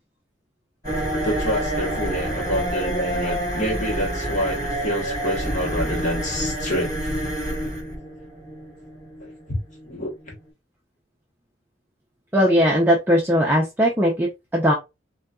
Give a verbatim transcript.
To trust their feeling about the environment. Maybe that's why it feels personal rather than strict. Well, yeah, and that personal aspect make it adopt.